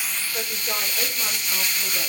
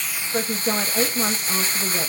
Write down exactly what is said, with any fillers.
Birthy's died eight months after the wedding.